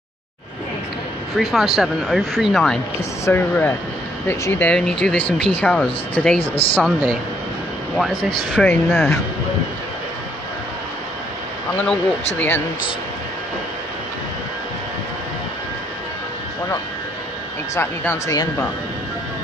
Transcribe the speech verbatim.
three five seven oh three nine. This is so rare. Literally, they only do this in peak hours. Today's a Sunday. Why is this train there? I'm gonna walk to the end. Well, not exactly down to the end, but